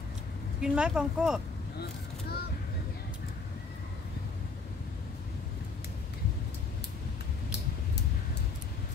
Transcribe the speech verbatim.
กินไหมปองโก้